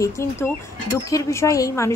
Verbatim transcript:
কিন্তু দুঃখের বিষয় এই মানুষ